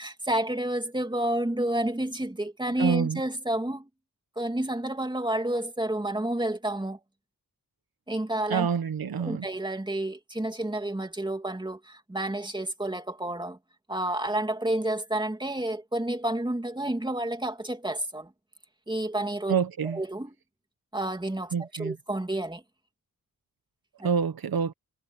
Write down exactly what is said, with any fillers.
Saturday వస్తే బావుండు అనిపిచ్చిద్ది. కానీ ఏం అవును. చేస్తాము, కొన్ని సందర్భాల్లో వాళ్ళు వస్తారు, మనము వెళ్తాము. ఇంకా అలాంటివి అవునండి. అవును. ఉంటాయి. ఇలాంటి చిన్న చిన్నవి మధ్యలో పనులు మేనేజ్ చేసుకోలేకపోవడం. ఆహ్, అలాంటప్పుడు ఏం చేస్తానంటే కొన్ని పనులుండగా ఇంట్లో వాళ్ళకి అప్పచెప్పేస్తాను. ఈ పని ఈరోజు ఓకే. అవ్వలేదు. ఆహ్, దీన్ని ఒకసారి ఓకే. చూసుకోండి అని. అది. ఓకే. ఓకే.